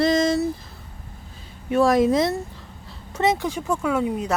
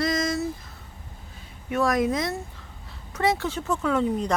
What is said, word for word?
이 아이는 프랭크 슈퍼클론입니다.